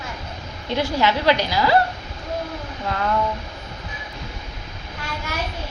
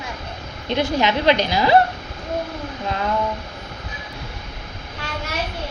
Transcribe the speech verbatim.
ఈరోజు నీ happy బర్త్డేనా? Wow.